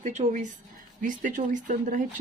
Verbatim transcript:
ते चोवीस वीस ते चोवीस तंत्र आहे.